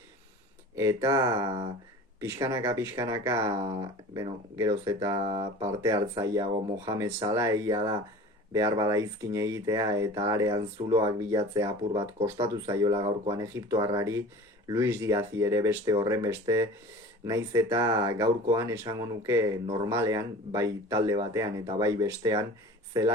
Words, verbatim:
Eta pixkanaka, pixkanaka, bueno, geroz eta parte hartzaileago Mohamed Salah egia da behar bada izkin egitea eta arean zuloak bilatzea apur bat kostatu zaiola gaurkoan Egiptoarrari, Luis Diazi ere beste horren beste, naiz eta gaurkoan esango nuke normalean, bai talde batean eta bai bestean, zela